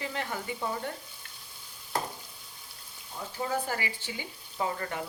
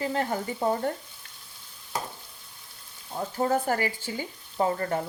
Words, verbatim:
मैं हल्दी पाउडर और थोड़ा सा रेड चिली पाउडर डालूँ।